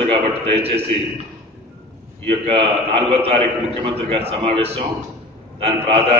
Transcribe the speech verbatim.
కాబట్టి దయచేసి ఈ యొక్క నాలుగో తారీఖు ముఖ్యమంత్రి గారి సమావేశం దాని ప్రాధాన్యత